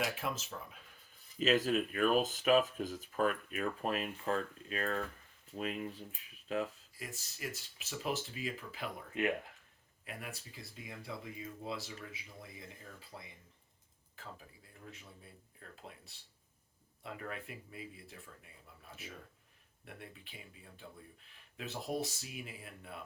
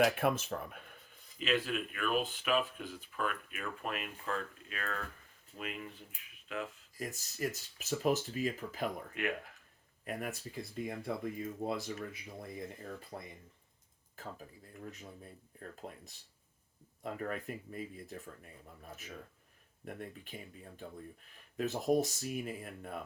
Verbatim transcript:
that comes from. Yeah, is it Aero stuff? Because it's part airplane, part air wings and stuff. It's it's supposed to be a propeller. Yeah. And that's because B M W was originally an airplane company. They originally made airplanes under, I think, maybe a different name. I'm not sure. Yeah. Then they became B M W. There's a whole scene in um,